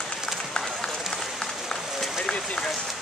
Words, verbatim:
Made a good team, guys.